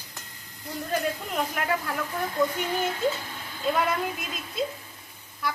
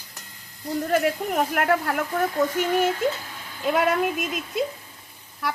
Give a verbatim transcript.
বন্ধুরা দেখুন মশলাটা ভালো করে কষিয়ে নিয়েছি। এবার আমি দিয়ে দিচ্ছি